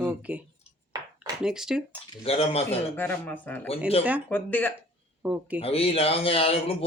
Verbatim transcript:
okay next garam masala garam masala ఎంత కొద్దిగా okay అవి లవంగ యాలకులు